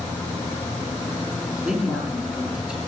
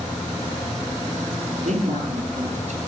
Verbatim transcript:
Vietnam.